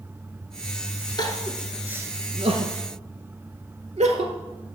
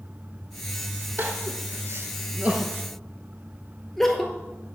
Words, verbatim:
No. No.